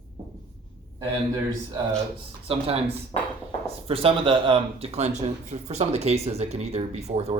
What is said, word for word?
And there's uh, sometimes, for some of the um, declension, for, for some of the cases, it can either be fourth or